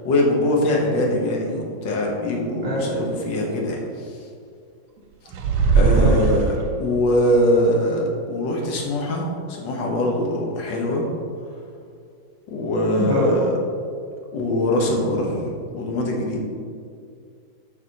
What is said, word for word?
ويبقى جوه فيها عبادة يعني وبتاع بيبقوا يسألوا فيها كده آه و... ورحت سموحة سموحة برضه حلوة و... وراس البر ودمياط الجديد